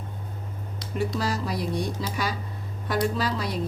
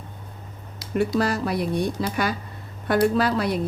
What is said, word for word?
ลึกมากมาอย่างนี้นะคะพอลึกมากมาอย่างนี้